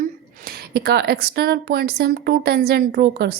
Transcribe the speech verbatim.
एक external point से हम टू टेंजेंट ड्रॉ कर